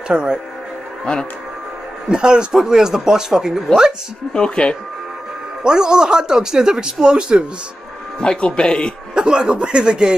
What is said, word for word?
Turn right. I know. Not as quickly as the bus fucking... What? Okay. Why do all the hot dog stands have explosives? Michael Bay. Michael Bay the game.